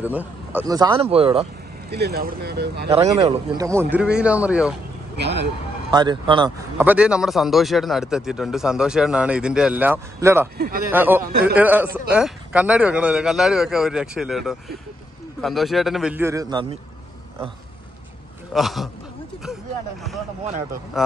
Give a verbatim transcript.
സാധനം പോയോടാ? ഇറങ്ങുന്നേ ഉള്ളൂ. എന്റെ അമ്മ എന്തൊരു വെയിലാണെന്നറിയാവോ? ആര് ആണോ? അപ്പൊ അതേ നമ്മുടെ സന്തോഷേട്ടൻ അടുത്തെത്തിയിട്ടുണ്ട്. സന്തോഷേട്ടനാണ് ഇതിന്റെ എല്ലാം. ഇല്ലടാ കണ്ണാടി വെക്കണമല്ലോ, കണ്ണാടി വെക്കാൻ ഒരു രക്ഷയില്ല കേട്ടോ. സന്തോഷേട്ടന് വലിയൊരു നന്ദി. ആ